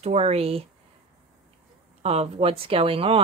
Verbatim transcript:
story of what's going on.